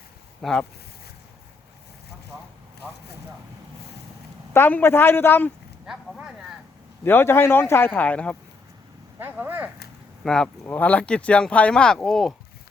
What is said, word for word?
นะครับตามไปถ่ายดูตามเดี๋ยวจะให้น้องชายถ่ายนะครับนะครับภารกิจเสี่ยงภัยมากโอ้